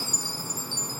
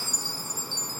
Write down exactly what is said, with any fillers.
(no speech)